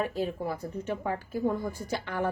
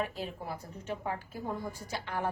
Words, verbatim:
এরকম আছে, দুইটা পার্টকে মনে হচ্ছে যে আলাদা